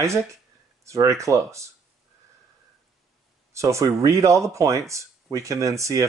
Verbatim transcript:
Isaac is very close. So if we read all the points, we can then see if